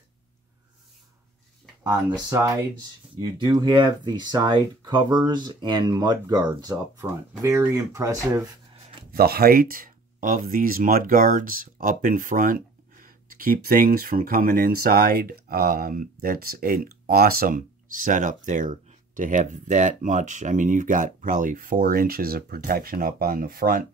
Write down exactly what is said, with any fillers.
on the sides. You do have the side covers and mud guards up front. Very impressive. The height of these mud guards up in front to keep things from coming inside. Um, that's an awesome setup there to have that much. I mean, you've got probably four inches of protection up on the front